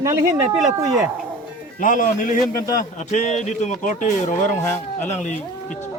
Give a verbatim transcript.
Nalihin na pila kuya. Lalo nilihin kanta ate dito makorte rogarong hang alang li